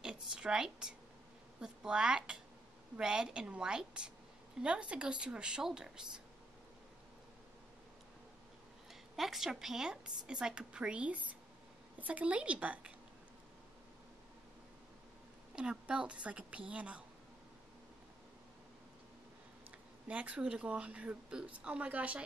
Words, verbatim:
It's striped with black, red, and white. And notice it goes to her shoulders. Next, her pants is like capris. It's like a ladybug. And her belt is like a piano. Next, we're going to go on her boots. Oh my gosh, I